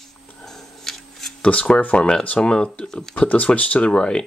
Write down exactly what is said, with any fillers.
the square format. So I'm going to put the switch to the right,